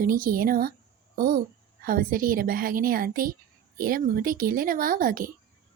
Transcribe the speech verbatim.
තුනි කියනවා ඕ හවසට ඉර බැහැගෙන යද්දී ඉර මුහුදේ ගිලෙනවා වගේ.